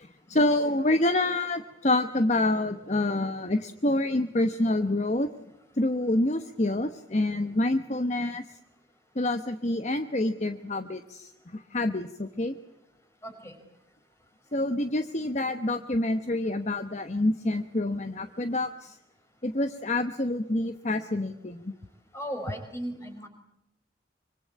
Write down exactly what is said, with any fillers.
So, we're gonna talk about uh, exploring personal growth through new skills and mindfulness, philosophy, and creative habits. Habits, okay? Okay. So, did you see that documentary about the ancient Roman aqueducts? It was absolutely fascinating. Oh, I think I